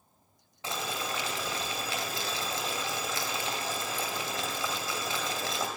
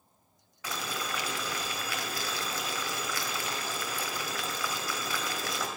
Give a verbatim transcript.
(no speech)